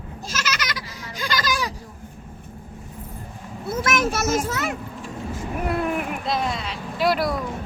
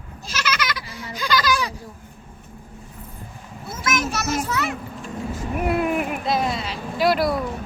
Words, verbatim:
mobile ચાલે છે ડોડો